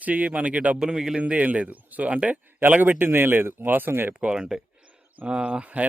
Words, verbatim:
ఇచ్చి మనకి డబ్బులు మిగిలింది ఏం లేదు. సో అంటే ఎలగబెట్టింది ఏం లేదు వాస్తవంగా చెప్పుకోవాలంటే.